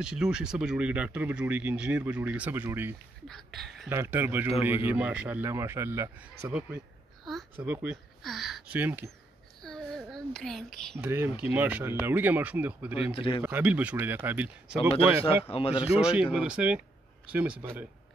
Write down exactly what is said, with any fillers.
लूशी सब जोड़ेगी, डॉक्टर भी जोड़ेगी, इंजीनियर भी जोड़ेगी, सब जोड़ेगी, डॉक्टर भी जोड़ेगी। माशाल्लाह माशाल्लाह। सबक हुई सबक हुई स्वयं की द्रेम की द्रेम की माशाल्लाह। उड़ी के माशूम देखो द्रेम की काबिल भी जोड़े दे काबिल सबक हुआ है। लूशी मदरसे में स्वयं से पढ़ रहे